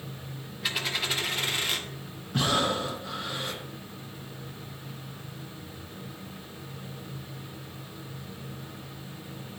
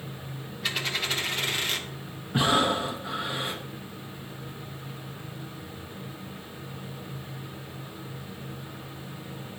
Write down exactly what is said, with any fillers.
(no speech)